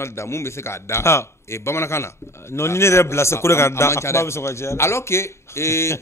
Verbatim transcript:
da mun bɛ se k'a da bamanankan na non ni ne yɛrɛ bila sa ko de k'a da a bɛ sɔn ka caya alors que